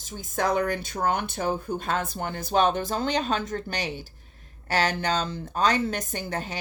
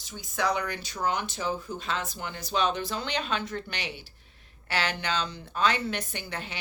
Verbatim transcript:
reseller in Toronto who has one as well. There was only a hundred made, and um, I'm missing the hand.